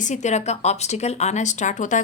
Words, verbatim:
इसी तरह का ऑब्स्टिकल आना स्टार्ट होता है